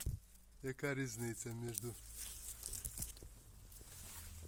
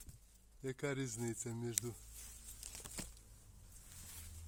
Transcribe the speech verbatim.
Яка різниця між